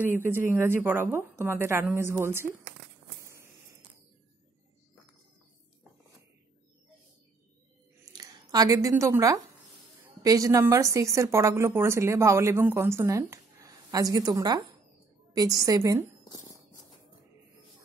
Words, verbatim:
ইউকেজির ইংরাজি পড়াবো, তোমাদের রানু মিস বলছি। আগের দিন তোমরা পেজ নাম্বার সিক্স এর পড়াগুলো পড়েছিলে, ভাওয়াল এবং কনসোনেন্ট। আজকে তোমরা পেজ সেভেন